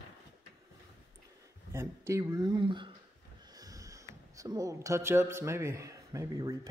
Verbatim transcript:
Empty room. Some old touch-ups, maybe, maybe repaint.